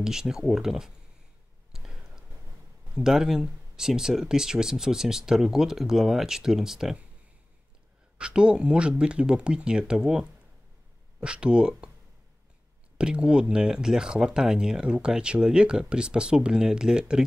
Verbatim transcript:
логичных органов. Дарвин, тысяча восемьсот семьдесят второй год, глава четырнадцатая. Что может быть любопытнее того, что пригодная для хватания рука человека, приспособленная для